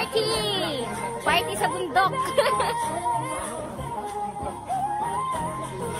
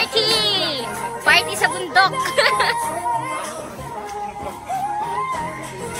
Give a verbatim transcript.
Party! Party sa bundok!